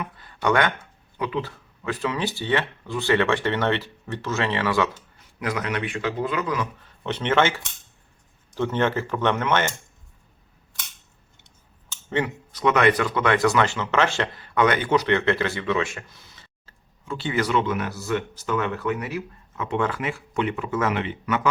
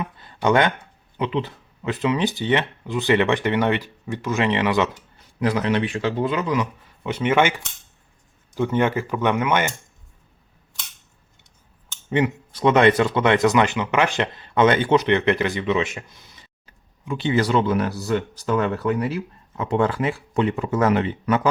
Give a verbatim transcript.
Але отут, ось в цьому місці є зусилля. Бачите, він навіть відпружинює назад. Не знаю, навіщо так було зроблено. Ось мій райк. Тут ніяких проблем немає. Він складається, розкладається значно краще, але і коштує в п'ять разів дорожче. Руків'я зроблене з сталевих лайнерів, а поверх них поліпропіленові накладки.